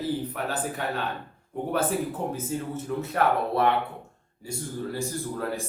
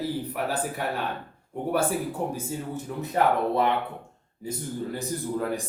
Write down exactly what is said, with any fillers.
ifa laseKhanani ngokuba sengikhombisile ukuthi lo mhlaba wakho nesizulu nesizulwane